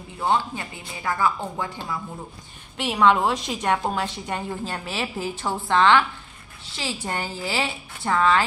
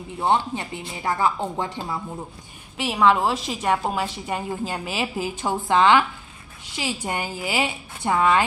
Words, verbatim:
ပြီးတော့ညှက်ပေးမယ်ဒါကအုံကွက်ထင်မှာမို့လို့ပြီးရင်မလို့ရှေ့ချမ်းပုံမှန်ရှေ့ချမ်းယူညှက်မယ်ဘေးချုပ်စာရှေ့ချမ်းရဲ့ဂျိုင်း